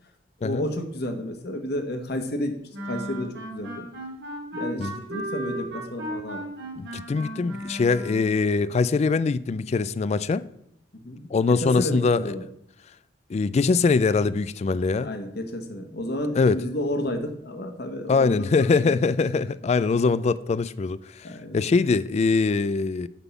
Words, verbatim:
Hı O, o hı. çok güzeldi mesela. Bir de e, Kayseri'ye gitmiştik. Kayseri de çok güzeldi. Yani hiç gittin mi sen böyle deplasmana falan abi? Gittim gittim. Şeye, e, Kayseri'ye ben de gittim bir keresinde maça. Hı hı. Ondan Geçen sene miydin sonrasında abi? e, geçen seneydi herhalde büyük ihtimalle ya. Aynen geçen sene. O zaman Evet. ikimiz de oradaydık ama tabii o Aynen. zaman tanışmıyorduk. Aynen o zaman da tanışmıyordu. Ya Aynen. şeydi,